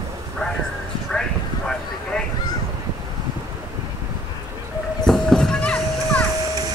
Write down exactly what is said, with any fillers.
Riders, train, watch the gates.